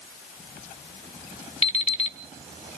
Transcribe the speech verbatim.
(no speech)